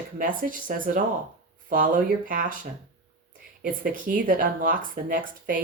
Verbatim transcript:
The message says it all. Follow your passion. It's the key that unlocks the next phase